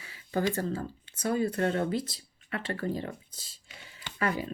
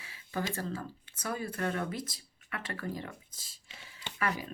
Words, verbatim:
powiedzą nam, co jutro robić, a czego nie robić. A więc